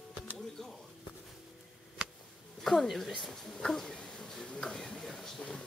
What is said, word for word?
Kom nu, kom, kom.